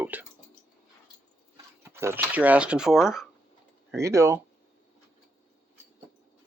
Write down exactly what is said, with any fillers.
That's what you're asking for. Here you go.